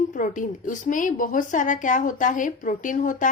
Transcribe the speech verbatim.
protein, उसमें बहुत सारा क्या होता है, प्रोटीन होता